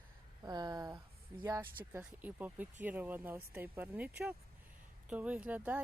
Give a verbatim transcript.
в ящиках і попікіровано ось цей парничок, то виглядає